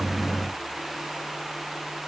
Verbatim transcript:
(no speech)